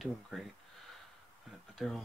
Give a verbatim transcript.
doing great, but they're all